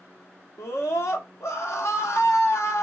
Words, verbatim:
Oh!